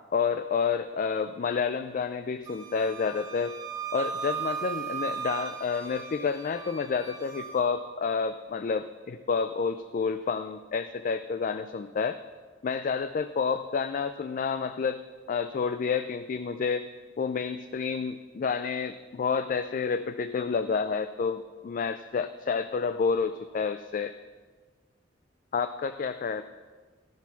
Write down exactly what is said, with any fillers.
और और अ, मलयालम गाने भी सुनता है ज़्यादातर और जब मतलब न डा अ, नृत्य करना है तो मैं ज़्यादातर हिप हॉप अ, मतलब हिप हॉप, ओल्ड स्कूल, फंक ऐसे टाइप के गाने सुनता है। मैं ज़्यादातर पॉप गाना सुनना मतलब अ, छोड़ दिया है क्योंकि मुझे वो मेनस्ट्रीम गाने बहुत ऐसे रिपिटेटिव लगा है, तो मैं श शायद थोड़ा बोर हो चुका है उससे। आपका क्या ख़्याल